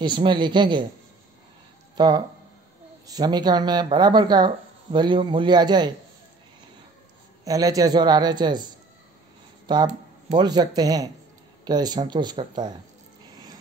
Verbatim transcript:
इसमें लिखेंगे तो समीकरण में बराबर का वैल्यू मूल्य आ जाए एल एच एस और आर एच एस, तो आप बोल सकते हैं कि संतुष्ट करता है।